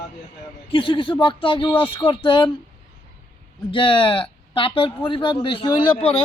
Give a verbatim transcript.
কিছু কিছু বক্তা আগে ওয়াজ করতেন যে পাপের পরিমাণ বেশি হইলে পরে